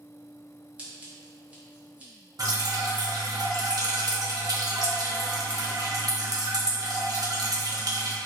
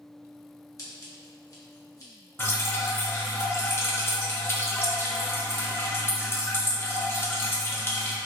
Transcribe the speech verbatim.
(no speech)